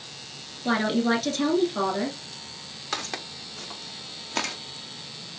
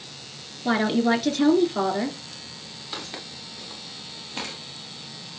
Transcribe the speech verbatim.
Why don't you like to tell me, Father?